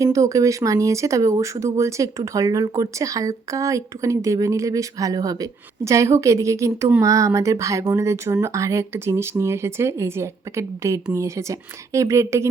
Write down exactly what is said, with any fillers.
কিন্তু ওকে বেশ মানিয়েছে। তবে ও শুধু বলছে একটু ঢলঢল করছে, হালকা একটুখানি দেবে নিলে বেশ ভালো হবে। যাই হোক, এদিকে কিন্তু মা আমাদের ভাই বোনেদের জন্য আরও একটা জিনিস নিয়ে এসেছে। এই যে এক প্যাকেট ব্রেড নিয়ে এসেছে। এই ব্রেডটা